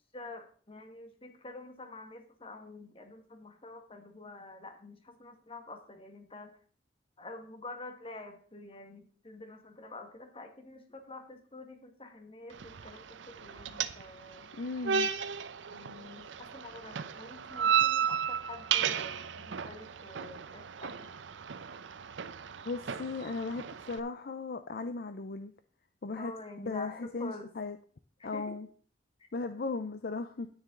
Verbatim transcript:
مش يعني مش بيتكلموا مثلا مع الناس مثلا أو يقابلوا مثلا محتوى، فاللي هو لأ مش حاسة نفسي إنها تأثر. يعني انت مجرد لاعب يعني تنزل مثلا تلعب أو كده، فأكيد مش هتطلع في ستوري تمسح الناس والكلام ده كله يعني. ف امم يعني مش حاسة الموضوع ده. طب انتي مهدي مين أكتر حد بيجيب أوي في الرياكت عليه؟ بصي انا بحب بصراحة علي معلول، اه وبحب يعني عكسك حسين خالص. شحات، او بحبهم بصراحة.